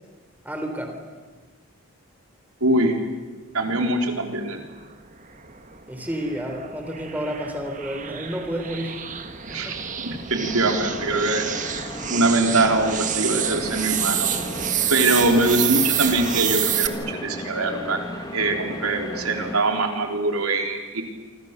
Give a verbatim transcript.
Alucard. Uy, cambió mucho también él. Y sí, ¿cuánto tiempo habrá pasado? Pero él, él no puede morir. Definitivamente, creo que es una ventaja o un objetivo de ser semi-humano. Pero me gustó mucho también que yo prefiero mucho el diseño de Alucard, que se notaba más maduro y, y